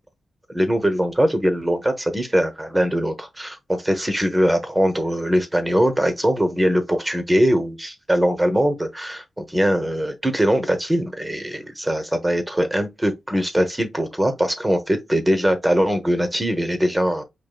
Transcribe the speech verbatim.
Les nouvelles langages ou bien les langages, ça diffère l'un de l'autre. En fait, si tu veux apprendre euh, l'espagnol, par exemple, ou bien le portugais ou la langue allemande, ou bien euh, toutes les langues latines, et ça, ça va être un peu plus facile pour toi parce qu'en fait, t'es déjà ta langue native, elle est déjà